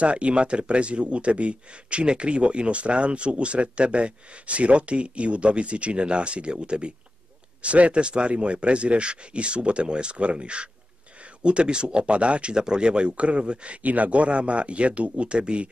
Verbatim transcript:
otca i mater preziru u tebi, čine krivo i nostrancu usred tebe, siroti i udovici čine nasilje u tebi. Svete stvari moje prezireš i subote moje skvrniš. U tebi su opadači da proljevaju krv i na gorama jedu u tebi